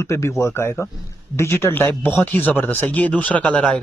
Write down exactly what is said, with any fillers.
पे भी वर्क आएगा। डिजिटल डाई बहुत ही जबरदस्त है। ये दूसरा कलर आएगा।